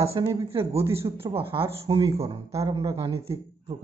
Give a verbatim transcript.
রাসায়নিক বিক্রিয়ার গতিসূত্র বা হার সমীকরণ তার আমরা গাণিতিক প্রকাশ